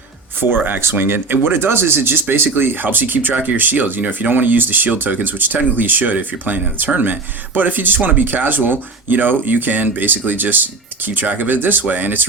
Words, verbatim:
for Axwing. And, and what it does is it just basically helps you keep track of your shields. You know, if you don't want to use the shield tokens, which technically you should if you're playing in a tournament, but if you just want to be casual, you know, you can basically just keep track of it this way. And it's